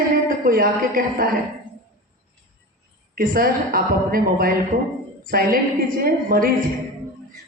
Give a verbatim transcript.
तो कोई आके कहता है कि सर आप अपने मोबाइल को साइलेंट कीजिए, मरीज है।